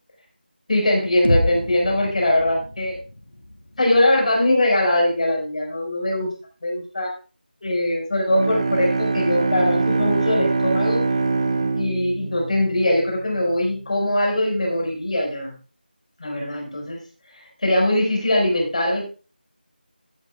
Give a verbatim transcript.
Sí, te entiendo, te entiendo porque la verdad es que, o sea, yo la verdad ni regalada de que a la niña, no, no me gusta, me gusta, eh, sobre todo por, por esto que yo la verdad sufro mucho del estómago y, y no tendría, yo creo que me voy, como algo y me moriría ya, la verdad, entonces sería muy difícil alimentarme.